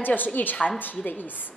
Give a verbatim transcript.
就是一禅题的意思。